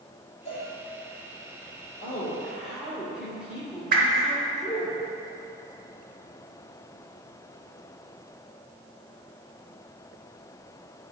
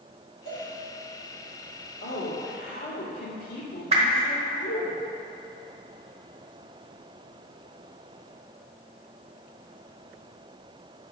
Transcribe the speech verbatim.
Oh, how can people be so cruel?